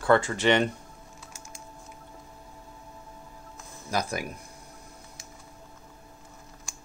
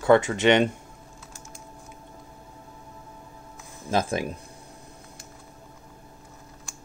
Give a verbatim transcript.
cartridge in. Nothing.